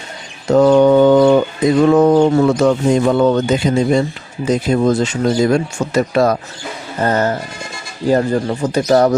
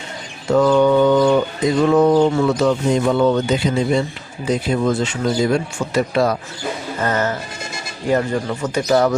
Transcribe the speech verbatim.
তো এগুলো মূলত আপনি ভালোভাবে দেখে নেবেন, দেখে বুঝে শুনে দেবেন প্রত্যেকটা ইয়ার জন্য, প্রত্যেকটা